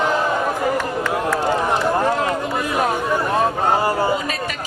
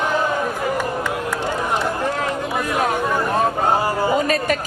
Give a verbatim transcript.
ਉਹਨੇ ਤੱਕ